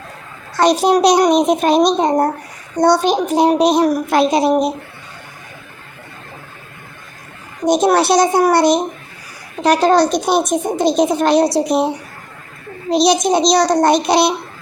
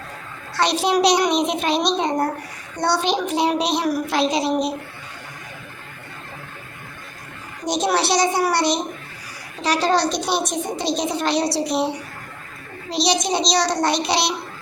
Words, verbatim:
High flame पे हमें इसे फ्राई नहीं करना, लो फ्लेम पे हम फ्राई करेंगे। देखिए माशाल्लाह से हमारे टर्टल रोल कितने अच्छे से तरीके से फ्राई हो चुके हैं। वीडियो अच्छी लगी हो तो लाइक करें।